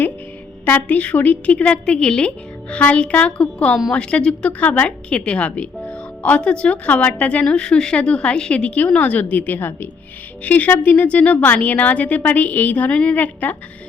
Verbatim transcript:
তাতে শরীর ঠিক রাখতে গেলে হালকা খুব কম মশলাযুক্ত খাবার খেতে হবে, অথচ খাবারটা যেন সুস্বাদু হয় সেদিকেও নজর দিতে হবে। সেসব দিনের জন্য বানিয়ে নেওয়া যেতে পারে এই ধরনের একটা